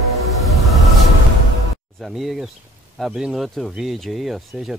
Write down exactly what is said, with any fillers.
Amigas, abrindo outro vídeo aí, ó, seja